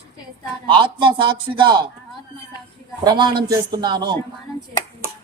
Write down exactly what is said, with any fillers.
ఆత్మ సాక్షిగా ప్రమాణం చేస్తున్నాను.